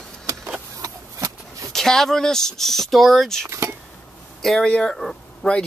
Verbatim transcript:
cavernous storage area right